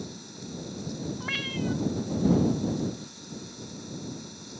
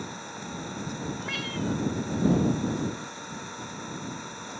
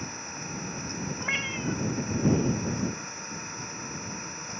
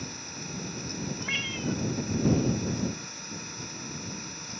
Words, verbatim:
(no speech)